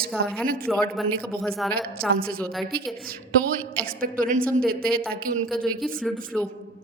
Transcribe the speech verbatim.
का है ना क्लॉट बनने का बहुत सारा चांसेस होता है, ठीक है। तो एक्सपेक्टोरेंट्स हम देते हैं ताकि उनका जो है कि फ्लूइड फ्लो